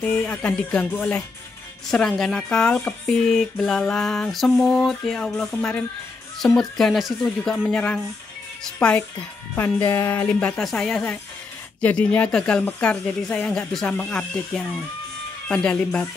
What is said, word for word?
T akan diganggu oleh serangga nakal, kepik, belalang, semut. Ya Allah, kemarin semut ganas itu juga menyerang spike panda limbata saya, saya jadinya gagal mekar, jadi saya nggak bisa mengupdate yang panda limbata.